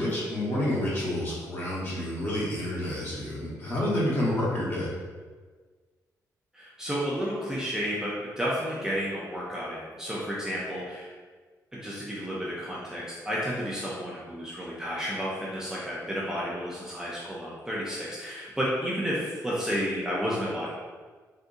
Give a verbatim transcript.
Which morning rituals ground you and really energize you? And how did they become a part of your day? So a little cliche, but definitely getting a workout in. So for example, just to give you a little bit of context, I tend to be someone who's really passionate about fitness. Like I've been a bodybuilder since high school. I'm thirty-six. But even if, let's say, I wasn't a bodybuilder,